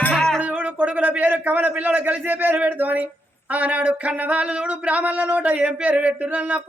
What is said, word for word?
అప్పుడు చూడు కొడుకుల పేరు కమల పిల్లలు కలిసే పేరు పెడతామని ఆనాడు కన్న వాళ్ళు చూడు బ్రాహ్మణుల నోట ఏం పేరు పెట్టురన్నప్పుడు